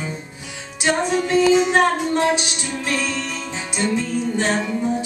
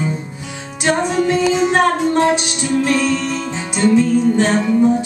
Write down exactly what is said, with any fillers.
doesn't mean that much to me, to mean that much.